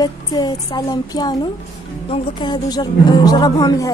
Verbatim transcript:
تتعلم بيانو، دونك دوكا هادو جرب جربهم لها.